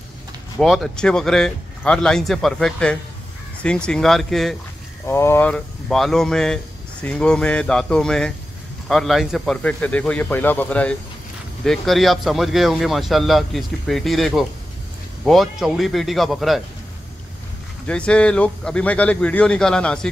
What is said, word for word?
बहुत अच्छे बकरे, हर लाइन से परफेक्ट है। सींग सिंगार के और बालों में, सींगों में, दांतों में हर लाइन से परफेक्ट है। देखो ये पहला बकरा है, देखकर ही आप समझ गए होंगे माशाल्लाह कि इसकी पेटी देखो, बहुत चौड़ी पेटी का बकरा है। जैसे लोग, अभी मैं कल एक वीडियो निकाला नासिक